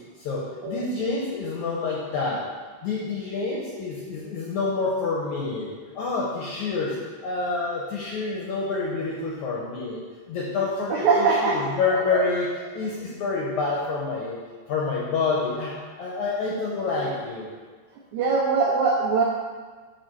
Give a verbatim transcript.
So this jeans is not like that. The, the jeans is, is, is no more for me. Oh, t-shirts. Uh, t-shirt is not very beautiful for me. The top for the t-shirt is very, very is, is very bad for my for my body. I, I, I don't like you. Yeah, what, what, what